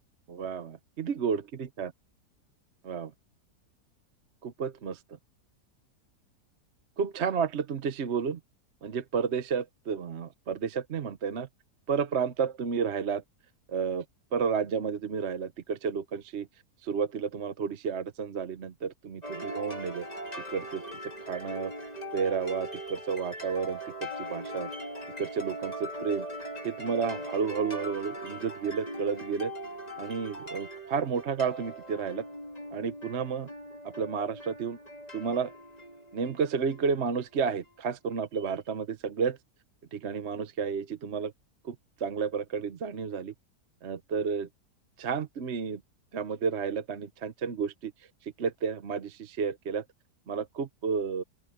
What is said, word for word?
वाह! वाह! किती गोड, किती छान. वाह! वाह! खूपच मस्त. खूप छान वाटलं तुमच्याशी बोलून. म्हणजे परदेशात अ, परदेशात नाही म्हणता येणार, परप्रांतात तुम्ही राहिलात, अ, परराज्यामध्ये तुम्ही राहिलात. तिकडच्या लोकांशी सुरुवातीला तुम्हाला थोडीशी अडचण झाली. नंतर तुम्ही ते निभावून नेलं. तिकडचं तिचं खाणं, पेहरावा, तिकडचं वातावरण, तिकडची भाषा, तिकडच्या लोकांचं प्रेम हे तुम्हाला हळू-हळू, हळू-हळू उमजत गेलं, कळत गेलं आणि अ, फार मोठा काळ तुम्ही तिथे राहिलात आणि पुन्हा मग आपल्या महाराष्ट्रात येऊन तुम्हाला नेमकं सगळीकडे माणुसकी आहे. खास करून आपल्या भारतामध्ये सगळ्याच ठिकाणी माणुसकी आहे याची तुम्हाला खूप चांगल्या प्रकारे जाणीव झाली. अ, तर छान तुम्ही त्यामध्ये राहिलात आणि छान-छान गोष्टी शिकल्यात त्या माझ्याशी शेअर केल्यात. मला खूप अ